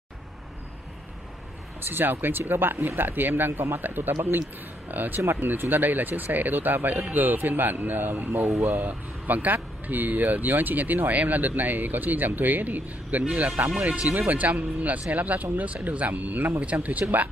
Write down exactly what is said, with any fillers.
Xin chào quý anh chị và các bạn. Hiện tại thì em đang có mặt tại Toyota Bắc Ninh. Ờ, trước mặt chúng ta đây là chiếc xe Toyota Vios G phiên bản uh, màu uh, vàng cát. Thì uh, nhiều anh chị nhắn tin hỏi em là đợt này có chương trình giảm thuế thì gần như là tám mươi đến chín mươi phần trăm là xe lắp ráp trong nước sẽ được giảm năm mươi phần trăm thuế trước bạ.